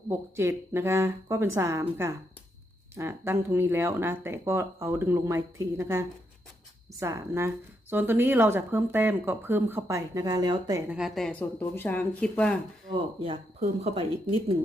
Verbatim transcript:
บวกเจ็ดนะคะก็เป็นสามค่ะอ่ะตั้งตรงนี้แล้วนะแต่ก็เอาดึงลงมาอีกทีนะคะสามนะส่วนตัวนี้เราจะเพิ่มแต้มก็เพิ่มเข้าไปนะคะแล้วแต่นะคะแต่ส่วนตัวพี่ช้างคิดว่าก็อยากเพิ่มเข้าไปอีกนิดหนึ่ง